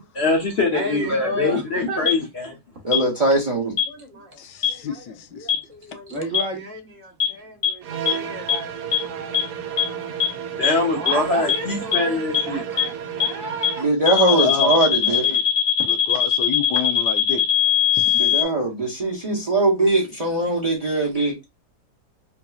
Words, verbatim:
Yeah, she said that. Hey, they, they crazy, man. That little Tyson was. Damn, was Glock had keep spending this shit. Man, that hoe retarded, man. Look like so you booming like that. But that hoe, but she she slow, big. Something wrong with that girl, big.